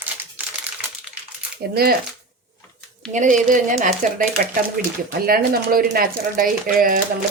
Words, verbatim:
എന്ന് ഇങ്ങനെ ചെയ്ത് കഴിഞ്ഞാൽ നാച്ചുറൽ ഡൈ പെട്ടെന്ന് പിടിക്കും. അല്ലാണ്ട് നമ്മളൊരു നാച്ചുറൽ ഡൈ നമ്മൾ